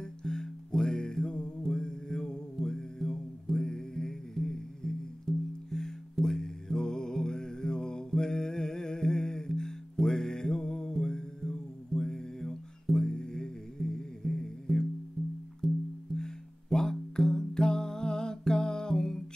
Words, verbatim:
way, oh, way, oh, way, oh, way. Way, oh, way, oh, way. Way, oh, way, oh, way, oh, way. Wakanda.